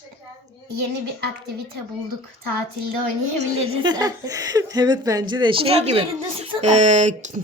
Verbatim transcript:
Yeni bir aktivite bulduk. Tatilde oynayabiliriz artık. Evet bence de şey gibi. E,